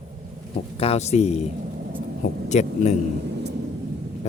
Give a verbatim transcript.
หกเก้าสี่ หกเจ็ดหนึ่ง